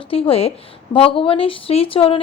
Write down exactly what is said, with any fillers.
হয়ে ভগবানের শ্রীচরণে